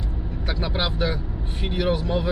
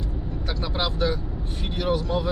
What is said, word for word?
tak naprawdę w chwili rozmowy